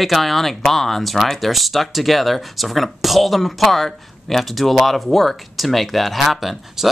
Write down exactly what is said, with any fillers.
ionic bonds, right? They're stuck together, so if we're going to pull them apart, we have to do a lot of work to make that happen. So